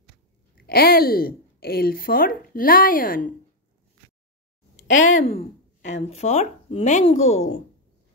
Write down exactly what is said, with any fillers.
L. L for lion. M. M for mango.